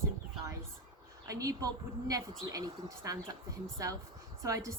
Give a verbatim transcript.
sympathise. I knew Bob would never do anything to stand up for himself, so I decided